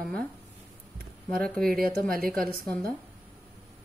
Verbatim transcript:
మరొక వీడియోతో మళ్ళీ కలుసుకుందాం.